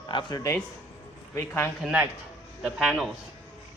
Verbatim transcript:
After this, we can connect the panels.